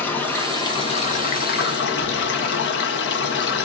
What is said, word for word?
(no speech)